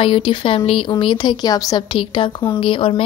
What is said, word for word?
YouTube family, उम्मीद है कि आप सब ठीक ठाक होंगे और मैं